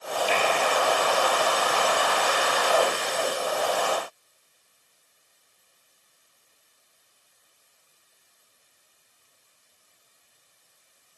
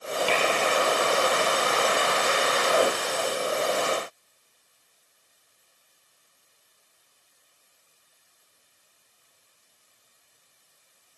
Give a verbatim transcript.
(no speech)